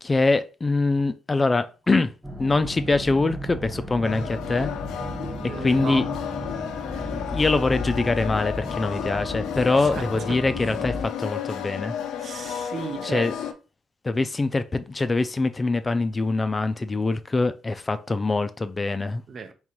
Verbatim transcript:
Che mh, allora non ci piace Hulk, beh, suppongo neanche a te, e quindi No, io lo vorrei giudicare male perché non mi piace, però devo esatto. dire che in realtà è fatto molto bene. Sì, cioè, Cioè, dovessi, interpre- cioè, dovessi mettermi nei panni di un amante di Hulk, è fatto molto bene. vero.